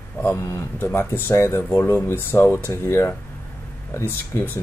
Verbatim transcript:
um, the market share, the volume we sold here, uh, this gives